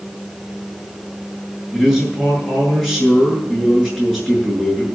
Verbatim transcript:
It is upon honor, sir, the other still stipulated,